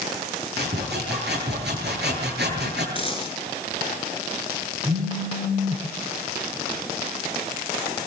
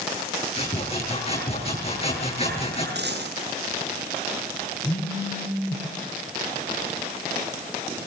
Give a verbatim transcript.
(no speech)